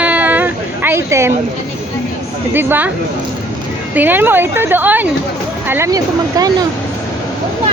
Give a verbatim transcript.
Uh, item. Diba? Tingnan mo, ito doon. Alam niyo kung magkano.